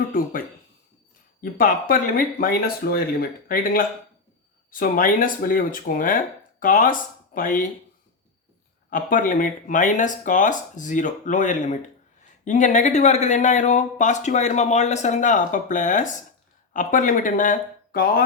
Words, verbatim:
Two by. இப்போ upper limit minus lower limit ரைட்டுங்களா. So minus வெளியே வச்சுக்கோங்க. Cos by upper limit minus cos zero lower limit. இங்கே நெகட்டிவாக இருக்கிறது என்ன ஆயிரும், பாசிட்டிவ் ஆயிருமா மாடுலஸ் இருந்தால். அப்போ ப்ளஸ் அப்பர் லிமிட் என்ன காஸ்